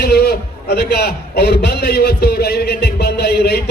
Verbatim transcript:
ಅದಕ್ಕೆ ಅವ್ರು ಬಂದ ಇವತ್ತು ಐದು ಗಂಟೆಗೆ ಬಂದ ಈ ರೈತ